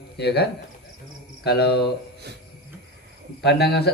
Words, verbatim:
ya kan? Kalau pandangan